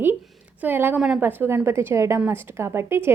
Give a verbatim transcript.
so ఎలాగో మనం పసుపు గణపతి చేయడం మస్ట్ కాబట్టి